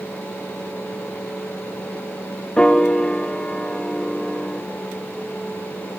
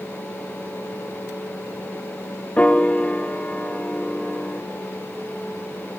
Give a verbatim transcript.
(no speech)